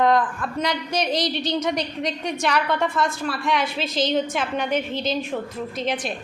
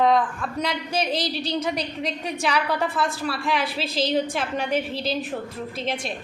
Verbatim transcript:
আপনাদের এই রিডিংটা দেখতে দেখতে যার কথা ফার্স্ট মাথায় আসবে সেই হচ্ছে আপনাদের হিডেন শত্রু, ঠিক আছে।